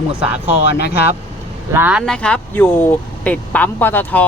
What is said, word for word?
สมุทรสาครนะครับร้านนะครับอยู่ติดปั๊มปตท.